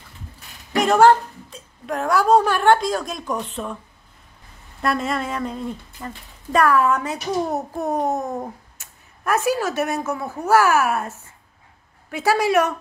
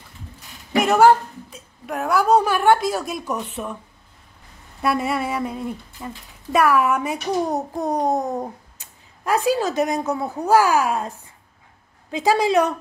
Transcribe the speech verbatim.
Pero va, pero va vos más rápido que el coso. Dame, dame, dame, vení. Dame, dame Cucu. Así no te ven cómo jugás. Préstamelo.